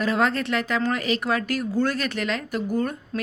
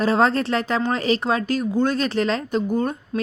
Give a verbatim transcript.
रवा घेतला आहे, त्यामुळे एक वाटी गूळ घेतलेला आहे. तर गूळ मी